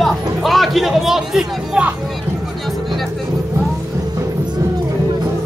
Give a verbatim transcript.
Ah, qu'il est romantique.